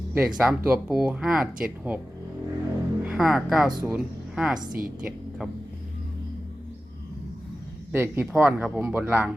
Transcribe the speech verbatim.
เลขสามตัวปูห้าเจ็ดหกห้าเก้าศูนย์ห้าสี่เจ็ดครับเลขพี่พรครับผมบนราง